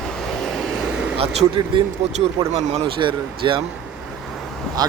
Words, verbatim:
আজ ছুটির দিন, প্রচুর পরিমাণ মানুষের জ্যাম।